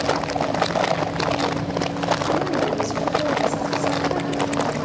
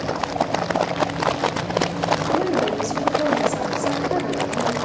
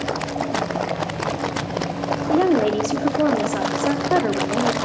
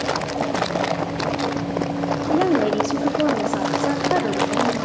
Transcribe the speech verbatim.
Young ladies performance officer Heather Renee